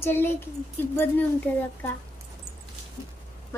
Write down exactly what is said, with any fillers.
చెల్లికి ఇబ్బంది ఉంటది అక్క.